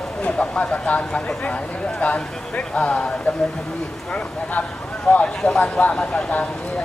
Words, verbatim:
คู่กับมาตรการทางกฎหมายในเรื่องการดำเนินคดีนะครับก็เชื่อมั่นว่ามาตรการนี้